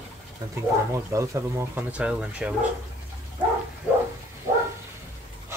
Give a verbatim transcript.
I'm thinking I might both have a mark on the tail then, shall we?